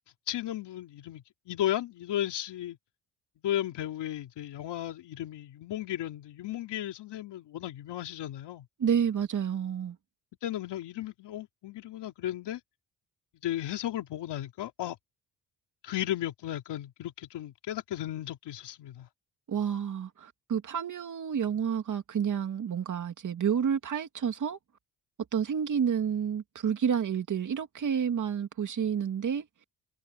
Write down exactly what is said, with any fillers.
붙이는 분 이름이 기 이도현? 이도현 씨 이도현 배우의 이제 영화 이름이 윤몽길이었는데 윤몽길 선생님은 워낙 유명하시잖아요. 네 맞아요. 그때는 그냥 이름이 그냥 '어 몽길이구나.' 그랬는데 이제 해석을 보고 나니까 '아 그 이름이었구나.' 약간 이렇게 좀 깨닫게 된 적도 있었습니다. 와. 그 파묘 영화가 그냥 뭔가 이제 묘를 파헤쳐서 어떤 생기는 불길한 일들 이렇게만 보시는데